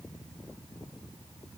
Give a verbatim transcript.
(no speech)